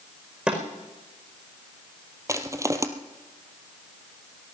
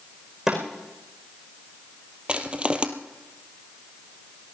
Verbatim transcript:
(no speech)